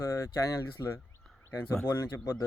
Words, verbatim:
channel दिसलं, त्यांचं बोलण्याची पद्धत